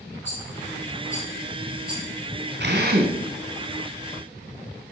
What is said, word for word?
(no speech)